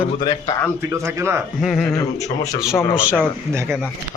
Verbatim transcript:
ওদের একটা আনফিটও থাকে না, সমস্যা সমস্যা থাকে না।